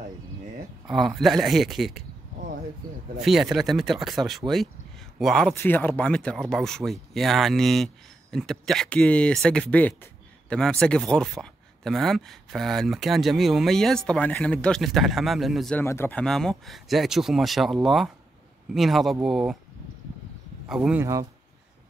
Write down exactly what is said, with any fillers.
هاي هيك اه لا لا هيك هيك اه هيك فيها ثلاثة فيها ثلاثة متر اكثر شوي، وعرض فيها أربعة متر أربعة وشوي، يعني انت بتحكي سقف بيت تمام، سقف غرفة تمام. فالمكان جميل ومميز. طبعا احنا ما بنقدرش نفتح الحمام لانه الزلمه اضرب حمامه، زي تشوفوا ما شاء الله. مين هذا ابو ابو مين هذا؟